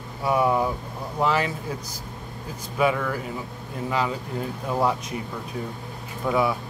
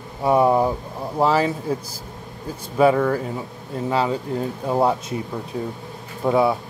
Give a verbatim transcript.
uh, line, it's it's better and and not and a lot cheaper too. But uh,